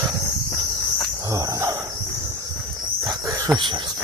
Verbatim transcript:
Гарно. Так, що ще раз?